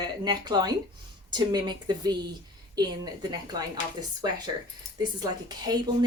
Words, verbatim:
neckline to mimic the V in the neckline of the sweater. This is like a cable knit